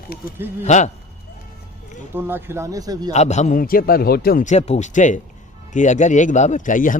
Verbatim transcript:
तो, तो ठीक भी हाँ तो ना खिलाने से भी। अब हम उनसे पर होते उनसे पूछते कि अगर एक बात बताइए, हम